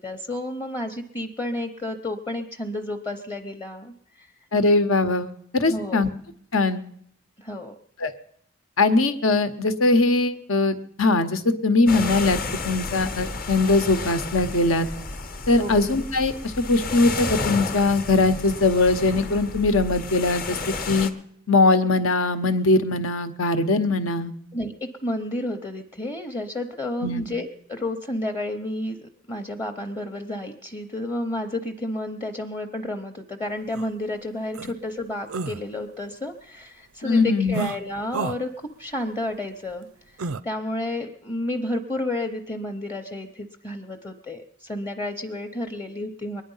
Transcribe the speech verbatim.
त्या. सो मग माझी ती पण एक अ, तो पण एक छंद जोपासला गेला. अरे वाह! वाह! खरंच हो. छान, खूप छान. हो. बरं. आणि अ, जसं हे अ, हां, जसं तुम्ही म्हणालात, की तुमचा अ, छंद जोपासला गेलात. तर हो. अजून काही अशा गोष्टी होत्या का तुमच्या घराच्या जवळ जेणेकरून तुम्ही रमत गेलात? जसं की मॉल म्हणा, मंदिर म्हणा, गार्डन म्हणा? नाही, एक मंदिर होतं तिथे ज्याच्यात अ, म्हणजे हं. रोज संध्याकाळी मी माझ्या बाबांबरोबर जायची. तर मग माझं तिथे मन त्याच्यामुळे पण रमत होतं. कारण त्या मंदिराच्या बाहेर छोटंसं बाग केलेलं होतं असं. सो हं, तिथे हं. खेळायला और खूप शांत वाटायचं. त्यामुळे मी भरपूर वेळ तिथे मंदिराच्या इथेच घालवत होते. संध्याकाळची वेळ ठरलेली होती मा